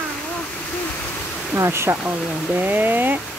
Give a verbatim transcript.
Masya Allah, Dek.